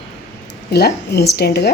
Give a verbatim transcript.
ఇలా ఇన్స్టెంట్గా